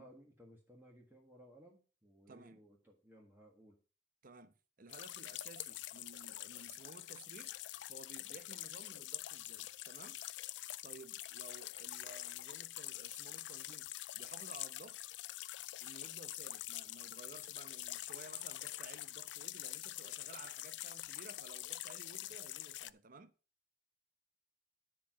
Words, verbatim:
مين؟ طب استنى اجيب كده ورقة وقلم تمام. و... طب يلا هقول. تمام. الهدف الاساسي من من فهوم التصريف هو بيحمي النظام من الضغط الزائد. تمام. طيب لو النظام صمام التنظيم بيحافظ على الضغط انه يفضل ثابت، ما, ما يتغيرش بقى من شويه مثلا الضغط عالي الضغط واطي، لان انت بتبقى شغال على حاجات فعلا كبيره، فلو الضغط عالي واطي كده هيبوظ الحاجه. تمام.